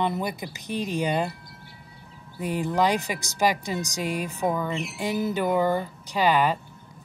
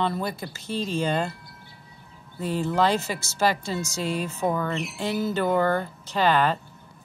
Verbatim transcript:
On Wikipedia, the life expectancy for an indoor cat